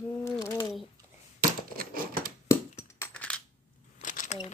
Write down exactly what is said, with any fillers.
Mm, wait. Wait.